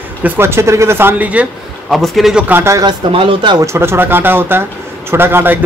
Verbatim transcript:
तो इसको अच्छे तरीके से सान लीजिए। अब उसके लिए जो कांटा का इस्तेमाल होता है वो छोटा छोटा कांटा होता है, छोटा कांटा एकदम